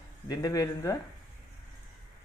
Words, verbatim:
ഇതിൻ്റെ പേരെന്താ?